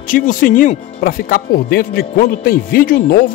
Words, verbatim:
Ative o sininho para ficar por dentro de quando tem vídeo novo